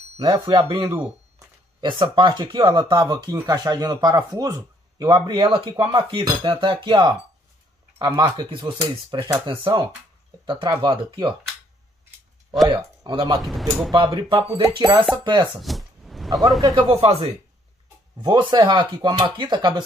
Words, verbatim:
né? Fui abrindo essa parte aqui, ó, ela tava aqui encaixadinha no parafuso. Eu abri ela aqui com a maquita. Tem até aqui, ó, a marca aqui, se vocês prestarem atenção. Tá travado aqui, ó. Olha, ó, onde a maquita pegou para abrir, para poder tirar essa peça. Agora o que é que eu vou fazer? Vou serrar aqui com a maquita, a cabeça